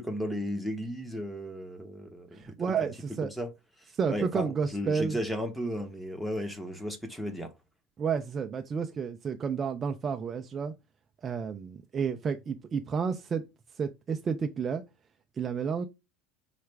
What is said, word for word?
comme dans les églises, euh, des trucs un Ouais, petit c'est peu comme ça. ça. C'est un Ouais, peu comme enfin, je- gospel. j'exagère un peu, hein, mais ouais, ouais, je, je vois ce que tu veux dire. Ouais, c'est ça. Ben, tu vois, ce que c'est comme dans, dans le Far West, genre. Euh, et fait il, il prend cette, cette esthétique-là, il la mélange